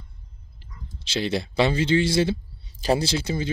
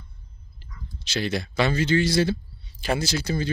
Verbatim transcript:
Şeyde. Ben videoyu izledim. Kendi çektiğim video